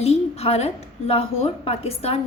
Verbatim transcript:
Delhi, Bharat, Lahore, Pakistan.